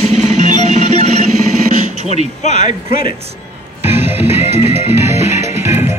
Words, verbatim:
twenty-five credits.